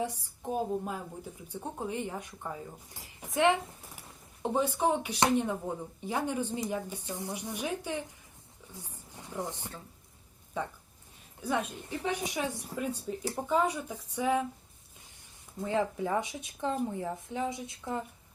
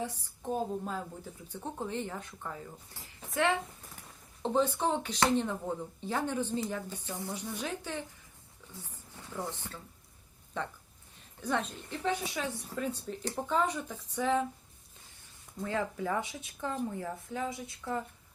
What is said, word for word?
Обов'язково має бути в рюкзаку, коли я шукаю його. Це обов'язково кишені на воду. Я не розумію, як без цього можна жити. Просто. Так. Значить, і перше, що я, в принципі, і покажу, так це моя пляшечка, моя фляжечка.